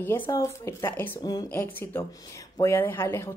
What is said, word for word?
Y esa oferta es un éxito. Voy a dejarles